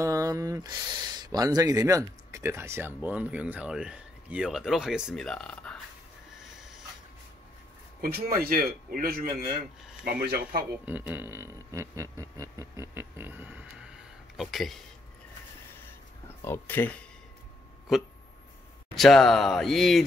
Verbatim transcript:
완성이 되면 그때 다시 한번 동영상을 이어가도록 하겠습니다. 곤충만 이제 올려주면은 마무리 작업하고. 음, 음, 음, 음, 음, 음, 음, 음, 음. 오케이. 오케이. 굿. 자, 이